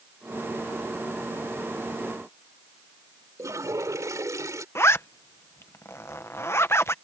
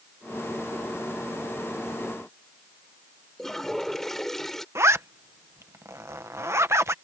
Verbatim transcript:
(no speech)